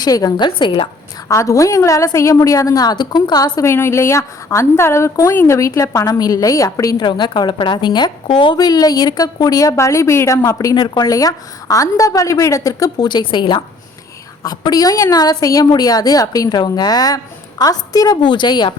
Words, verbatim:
அபிஷேகங்கள் செய்யலாம். அதுவும் எங்களால் செய்ய முடியாதுங்க, அதுக்கும் காசு வேணும் இல்லையா, அந்த அளவுக்கும் எங்கள் வீட்டில் பணம் இல்லை அப்படின்றவங்க கவலைப்படாதீங்க. கோவிலில் இருக்கக்கூடிய பலிபீடம் அப்படின்னு இருக்கோம் இல்லையா, அந்த பலிபீடத்திற்கு பூஜை செய்யலாம். அப்படியும் என்னால் செய்ய முடியாது அப்படின்றவங்க அஸ்திர பூஜை